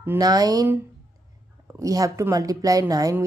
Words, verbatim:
nine, we have to multiply nine